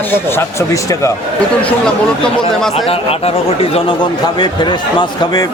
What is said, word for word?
সাতশো বিশ টাকা। শুনলাম আঠারো কোটি জনগণ খাবে, ফ্রেশ মাছ খাবে।